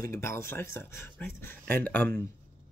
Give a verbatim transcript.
living a balanced lifestyle, right? And um